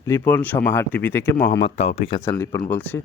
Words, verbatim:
লিপন সমাহার টিভি থেকে মোহাম্মদ তাওফিক হাসান লিপন বলছি।